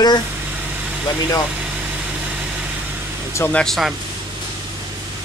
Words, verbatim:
Let me know. Until next time.